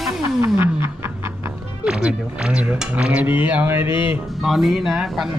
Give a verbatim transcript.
เอาไงดีเอาไงดีเอาไงดีเอาไงดีตอนนี้นะปัญ